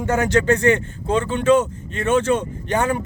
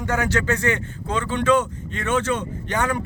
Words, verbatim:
ఉంటారని చెప్పేసి కోరుకుంటూ ఈరోజు యానం